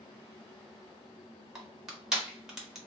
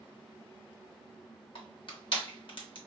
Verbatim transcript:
(no speech)